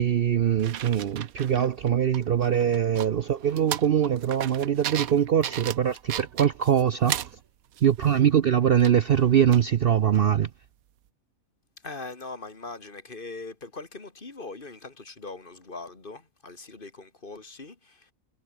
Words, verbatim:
più che altro magari di provare, lo so che è un luogo comune, però magari da dei concorsi, prepararti per qualcosa. Io ho un amico che lavora nelle ferrovie e non si trova male. Eh no, ma immagina che per qualche motivo io intanto ci do uno sguardo al sito dei concorsi